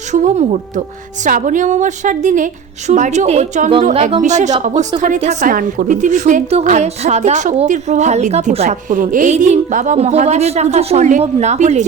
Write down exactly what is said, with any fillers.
শুভ মুহূর্ত। শ্রাবণী অমাবস্যার দিনে সূর্য ও চন্দ্র এক বিশেষ অবস্থানে থাকায় পৃথিবীতে আধ্যাত্মিক শক্তির প্রভাব বৃদ্ধি পায়। এই দিন বাবা মহাদেবের পুজো করলে